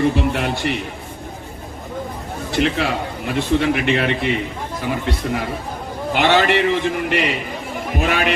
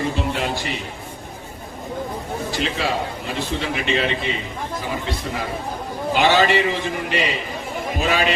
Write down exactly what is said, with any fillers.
రూపం దాల్చి చిలక మధుసూదన్ రెడ్డి గారికి సమర్పిస్తున్నారు. ఆరాడే రోజు నుండే పోరాడే